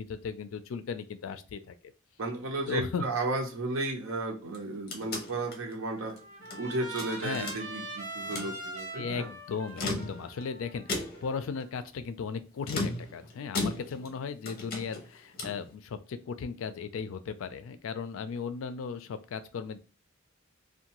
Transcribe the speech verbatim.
ভিতর থেকে কিন্তু চুলকানি কিন্তু আসতেই থাকে। মানে হলো তো যে একটু আওয়াজ হলেই আ আ মানে পড়া থেকে মনটা উঠে চলে যায় যে হ্যাঁ। দেখি কিছু হলো কিনা, তাই না? একদম, একদম। আসলে দেখেন পড়াশোনার কাজটা কিন্তু অনেক কঠিন একটা কাজ। হ্যাঁ? আমার কাছে মনে হয় যে দুনিয়ার আ সবচেয়ে কঠিন কাজ এটাই হতে পারে। হ্যাঁ? কারণ আমি অন্যান্য সব কাজকর্মে